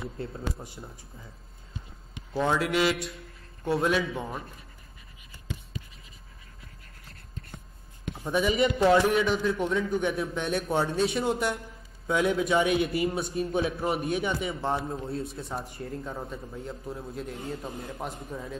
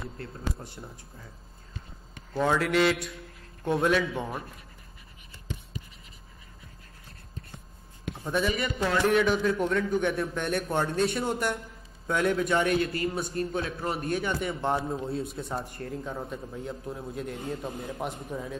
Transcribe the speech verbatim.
ये पेपर में क्वेश्चन आ चुका है। कोऑर्डिनेट कोवेलेंट बॉन्ड, पता चल गया कोऑर्डिनेट और फिर कोवेलेंट क्यों कहते हैं। पहले कोऑर्डिनेशन होता है, पहले बेचारे यतीम मस्कीन को इलेक्ट्रॉन दिए जाते हैं, बाद में वही उसके साथ शेयरिंग कर रहा होता है कि भाई अब तूने मुझे दे दिए तो अब मेरे पास भी तो रहने